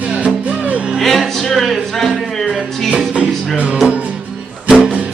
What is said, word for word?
Yeah, it sure is, right there at T's Bistro.